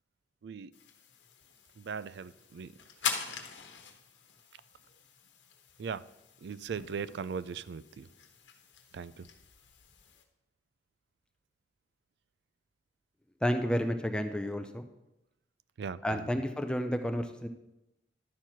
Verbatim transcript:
We bad health. We yeah. It's a great conversation with you. Thank you. Thank you very much again to you also. Yeah. And Thank you. thank you for joining the conversation